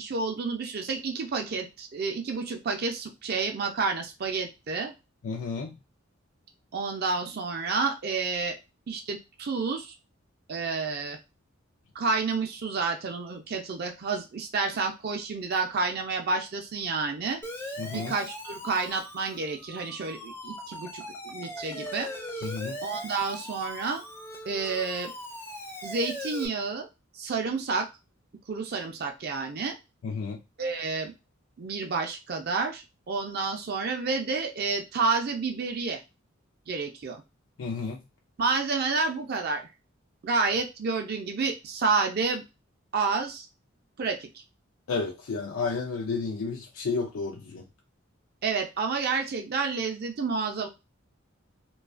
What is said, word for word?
kişi olduğunu düşünürsek iki paket, iki buçuk paket şey makarna, spagetti. Hı hı. Ondan sonra e, işte tuz, e, kaynamış su zaten onu kettle'da haz, istersen koy şimdiden kaynamaya başlasın yani. Hı hı. Birkaç tur kaynatman gerekir. Hani şöyle iki buçuk litre gibi. Hı hı. Ondan sonra e, zeytinyağı, sarımsak, kuru sarımsak yani. Hı hı. E, bir baş kadar. Ondan sonra ve de e, taze biberiye gerekiyor. Hı hı. Malzemeler bu kadar. Gayet gördüğün gibi sade, az, pratik. Evet yani aynen öyle dediğin gibi hiçbir şey yok doğru düzgün. Evet ama gerçekten lezzeti muazzam